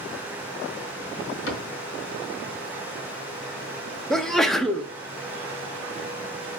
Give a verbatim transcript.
(no speech)